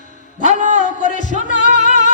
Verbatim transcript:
ভালো করে শোনো।